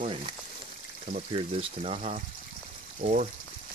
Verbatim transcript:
spring. Come up here to this Tinaja, or